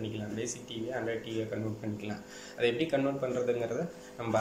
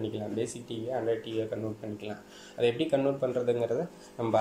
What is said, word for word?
பண்ணிக்கலாம். பேசிக் டிவியை ஆண்ட்ராய்ட் டிவியை கன்வெர்ட் பண்ணிக்கலாம். அதை எப்படி கன்வெர்ட் பண்ணுறதுங்கிறத நம்ம